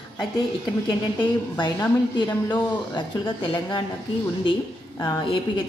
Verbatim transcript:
అయితే ఇక్కడ మీకు ఏంటంటే బైనామిల్ థీరంలో యాక్చువల్గా తెలంగాణకి ఉంది, ఏపీకి